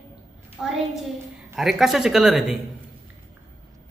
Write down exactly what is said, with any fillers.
Orange. अरे कशाचे colour आहे ते?